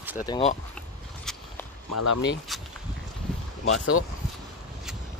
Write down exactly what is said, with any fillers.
Kita tengok malam ni masuk